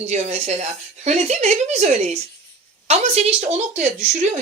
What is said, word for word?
diyor mesela. Öyle değil mi? Hepimiz öyleyiz. Ama seni işte o noktaya düşürüyor.